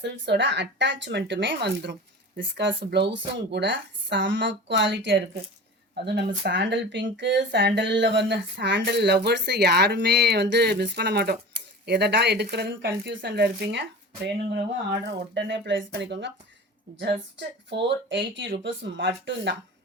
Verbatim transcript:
மசில்ஸோட அட்டாச்மெண்ட்டுமே வந்துடும். விஸ்காஸ் ப்ளவுஸும் கூட செம்ம குவாலிட்டியாக இருக்குது. அதுவும் நம்ம சாண்டல் பிங்க்கு சாண்டலில் வந்து சாண்டல் லவ்வர்ஸு யாருமே வந்து மிஸ் பண்ண மாட்டோம். எதடா எடுக்கிறதுன்னு கன்ஃபியூஷனில் இருப்பீங்க. வேணுங்கிறவங்க ஆர்டர் உடனே ப்ளேஸ் பண்ணிக்கோங்க. ஜஸ்ட் ஃபோர் எயிட்டி ருபீஸ் மட்டும்தான்.